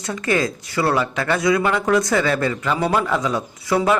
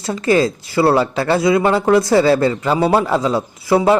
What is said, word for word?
প্রতিষ্ঠানকে ষোলো লাখ টাকা জরিমানা করেছে র্যাবের ভ্রাম্যমাণ আদালত। সোমবার